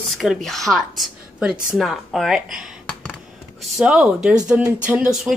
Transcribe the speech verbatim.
it's gonna be hot, but it's not, alright? So, there's the Nintendo Switch.